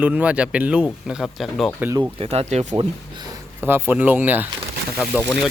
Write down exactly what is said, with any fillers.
ลุ้นว่าจะเป็นลูกนะครับจากดอกเป็นลูกแต่ถ้าเจอฝนสภาพฝนลงเนี่ยนะครับดอกพวกนี้